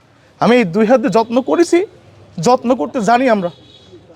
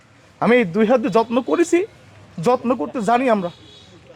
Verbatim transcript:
আমি দুই হাতে যত্ন করেছি, যত্ন করতে জানি আমরা।